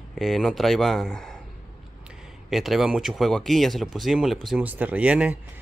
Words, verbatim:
eh, no traía, eh, traía mucho juego aquí. Ya se lo pusimos, le pusimos este rellene.